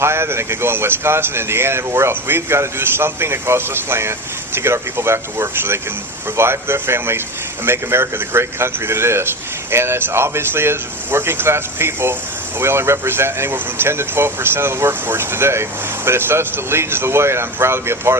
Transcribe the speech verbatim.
Ohio, then they could go in Wisconsin, Indiana, everywhere else. We've got to do something that costs us land to get our people back to work so they can provide for their families and make America the great country that it is. And as obviously as working class people, we only represent anywhere from ten to twelve percent of the workforce today, but it's us that leads the way, and I'm proud to be a part of it.